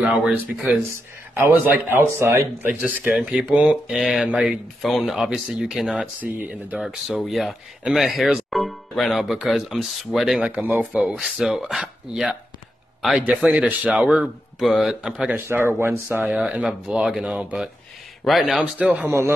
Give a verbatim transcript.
hours because I was like outside, like just scaring people, and my phone obviously you cannot see in the dark. So yeah, and my hair's right now because I'm sweating like a mofo. So yeah, I definitely need a shower, but I'm probably gonna shower once I uh, end my vlog and all. But right now I'm still home alone.